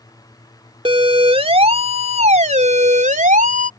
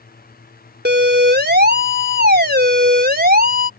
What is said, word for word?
(no speech)